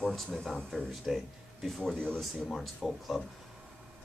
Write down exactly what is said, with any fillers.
Portsmouth on Thursday before the Elysium Arts Folk Club.